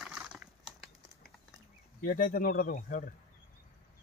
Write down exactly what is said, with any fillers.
ಏಟೈತೆ ನೋಡ್ರಿ ಅದು ಹೇಳ್ರಿ